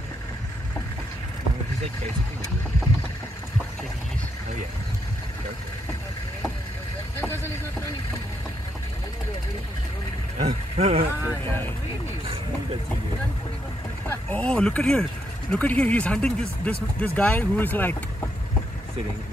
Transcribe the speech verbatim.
Well, he's like basically kicking ice. Oh yeah. Go for it. That doesn't is not running from Oh, look at here. Look at here. He's hunting this this this guy who is like sitting.